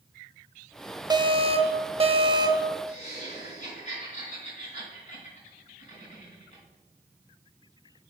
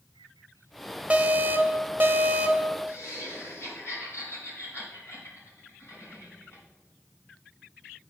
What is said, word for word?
(no speech)